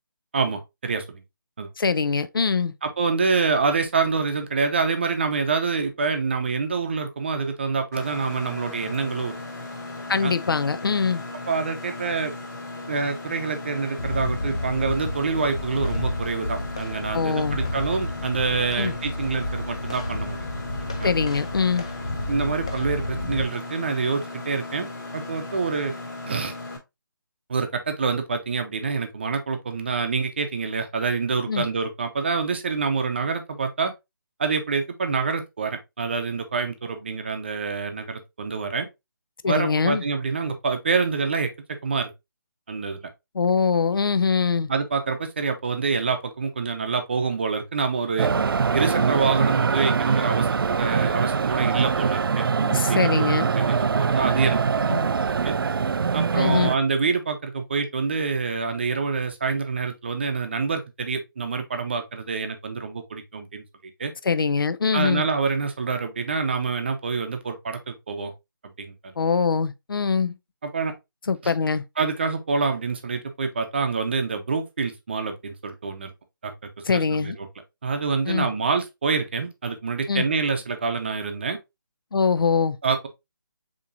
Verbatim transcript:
ஆமா. சரியா சொன்னீங்க. அ. சரிங்க. ம். அப்போ வந்து அதை சார்ந்த ஒரு இதுவும் கிடையாது. அதே மாரி நாம ஏதாவது இப்ப நாம எந்த ஊர்ல இருக்கோமோ, அதுக்கு தகுந்தாப்புல தான் நாம நம்மளுடைய எண்ணங்களும் இருக்கும். இல்லைங்களா? கண்டிப்பாங்க. ம். அப்ப அதற்கேற்ற அ துறைகள தேர்ந்தெடுக்கிறதாகட்டும், இப்ப அங்க வந்து தொழில் வாய்ப்புகளும் ரொம்ப குறைவு தான். அங்க நான் ஓ! அந்த இது படிச்சாலும், அந்த ம். டீச்சிங்ல இருக்கிறது மட்டும் தான் பண்ண முடியும். அங்க. சரிங்க. ம். இந்த மாரி பல்வேறு பிரச்சனைகள் இருக்கு. நான் இத யோசிச்சுக்கிட்டே இருக்கேன். அப்போ வந்து ஒரு ஒரு கட்டத்தில வந்து பார்த்தீங்க அப்டின்னா, எனக்கு மனக்குழப்பம் தான் நீங்க கேட்டீங்க இல்லையா? அதாவது இந்த ஊருக்கும், ம். அந்த ஊருக்கும். அப்பதான் வந்து சரி நம்ம ஒரு நகரத்த பார்த்தா, அது எப்படி இருக்கு? இப்ப நகரத்துக்கு வரேன். அதாவது இந்த கோயம்புத்தூர் அப்படிங்கிற அந்த நகரத்துக்கு வந்து வரேன். வரப்ப சரிங்க. பார்த்தீங்க அப்டின்னா, அங்க ப பேருந்துகள்லாம் எக்கச்சக்கமா இருக்கு. அந்த இதுல. ஓ! ம்ஹ்ம். அது பார்க்கறப்ப சரி அப்ப வந்து எல்லா பக்கமும் கொஞ்சம் நல்லா போகும் போல இருக்கு. நாம ஒரு இருசக்கர வாகனம் உபயோகிக்கணுங்கிற அவசரம் கூட அவசியம் கூட இல்ல போல இருக்கு. அப்படிங்கிற சரிங்க. மாரி எண்ணங்கள் தோணுது. அது எனக்கு புடிச்சிருக்கு. அப்புறம் ம்ஹ்ம். அந்த வீடு பார்க்கறக்கு போயிட்டு வந்து அந்த இரவு சாயந்திரம் நேரத்தில வந்து எனது நண்பருக்கு தெரியும். இந்த மாரி படம் பார்க்கறது எனக்கு வந்து ரொம்ப பிடிக்கும் அப்படின்னு சொல்லிட்டு. சரிங்க. ம்ஹ்ம். அதனால அவர் என்ன சொல்றாரு அப்படின்னா, "நாம வேணா போய் வந்து ஒரு படத்துக்கு போவோம்" அப்படிங்கிறாரு. ஓ! ம். அப்ப நான் சூப்பர்ங்க. அதுக்காக போலாம் அப்படின்னு சொல்லிட்டு போய் பார்த்தா, அங்க வந்து இந்த ப்ரூக்ஃபீல்ட்ஸ் மால் அப்படின்னு சொல்லிட்டு ஒண்ணு இருக்கும். டாக்டர் சரிங்க. கிருஷ்ணசாமி ரோட்ல. அது வந்து ம். நான் மால்ஸ் போயிருக்கேன். அதுக்கு முன்னாடி ம். சென்னையில சில காலம் நான் இருந்தேன். ஓஹோ! அப்ப